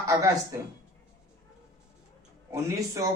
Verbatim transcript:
अगस्त उन्नीस सौ